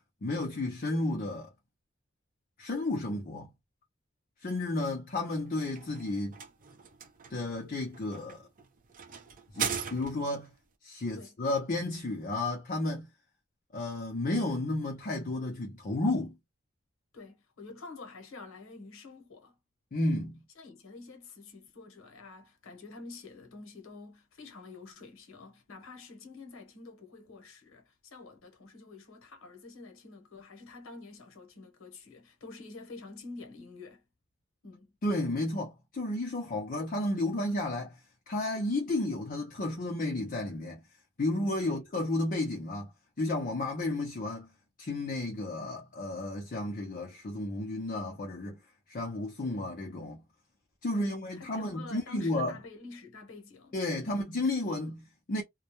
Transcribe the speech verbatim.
没有去深入的深入生活，甚至呢，他们对自己的这个，比如说写词啊、编曲啊，他们呃没有那么太多的去投入。对，我觉得创作还是要来源于生活。嗯像以前的一些词曲作者呀，感觉他们写的东西都非常的有水平，哪怕是今天在听都不会过时。像我的同事就会说，他儿子现在听的歌，还是他当年小时候听的歌曲，都是一些非常经典的音乐。嗯，对，没错，就是一首好歌，它能流传下来，它一定有它的特殊的魅力在里面。比如说有特殊的背景啊，就像我妈为什么喜欢听那个呃，像这个《十送红军》呐，或者是《珊瑚颂》啊这种，就是因为他他们经掌握了当历过，时的大背历史大背景。对，他们经历过。